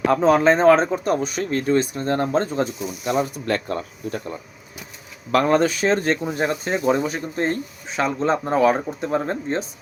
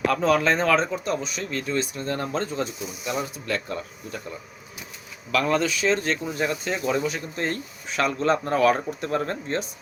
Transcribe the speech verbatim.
আপনি অনলাইনে অর্ডার করতে অবশ্যই ভিডিও স্ক্রিনে দেওয়া নাম্বারে যোগাযোগ করুন। কালার হচ্ছে ব্ল্যাক কালার, দুইটা কালার। বাংলাদেশের যে কোনো জায়গা থেকে ঘরে বসে কিন্তু এই শালগুলো আপনারা অর্ডার করতে পারবেন ভিউয়ার্স।